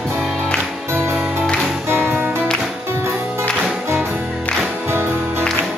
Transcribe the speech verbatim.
(no speech)